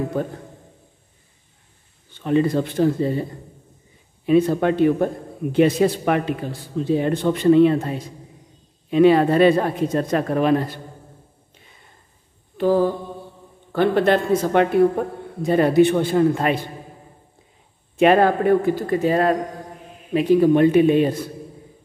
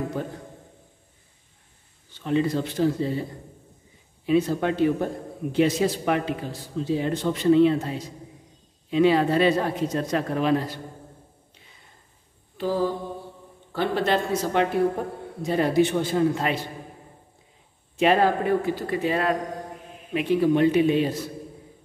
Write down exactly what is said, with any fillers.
ઉપર solid substance જે છે એની સપાટી ઉપર ગેસિયસ પાર્ટિકલ્સનું જે એડસોર્પ્શન અહીંયા થાય છે એને આધારે જ આખી ચર્ચા કરવાના છે. તો ઘન પદાર્થની સપાટી ઉપર જ્યારે અધિશોષણ થાય છે ત્યારે આપણે એવું કીધું કે there are making a multi layers,